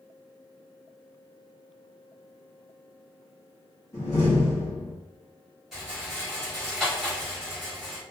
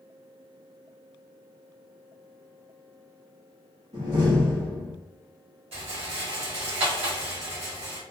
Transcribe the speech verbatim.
(no speech)